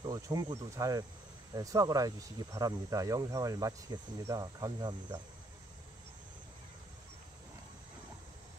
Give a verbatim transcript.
또 종구도 잘 수확을 해 주시기 바랍니다. 영상을 마치겠습니다. 감사합니다.